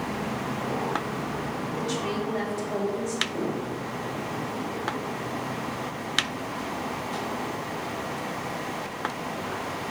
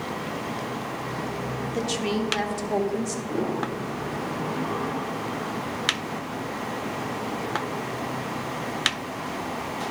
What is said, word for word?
The tree left opens.